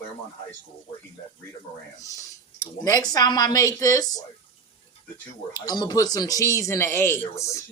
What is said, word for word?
Claremont High School, where he met Rita Moran. Next time I make this, the two were I'm gonna put some cheese in the eggs.